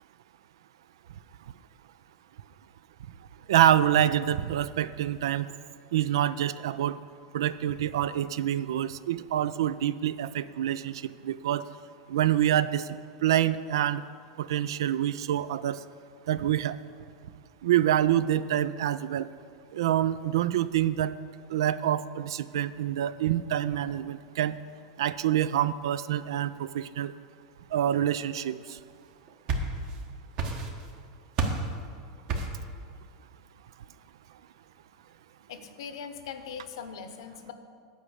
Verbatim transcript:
I have realized that respecting time is not just about productivity or achieving goals. It also deeply affects relationship because when we are disciplined and potential, we show others that we have we value their time as well. Um, don't you think that lack of discipline in the in time management can actually harm personal and professional uh, relationships? Experience can teach some lessons, but